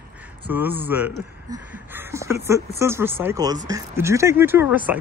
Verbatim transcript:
So this is it. It says recycle. Did you take me to a recycle?